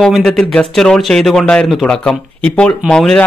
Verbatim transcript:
ഗോവിന്ദത്തിൽ guest role ചെയ്തുകൊണ്ടായിരുന്നു തുടക്കം. ഇപ്പോൾ മൗനരാ